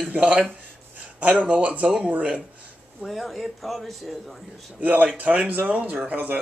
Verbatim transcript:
nine. I don't know what zone we're in. Well, it probably says on here somewhere. Is that like time zones, or how's that?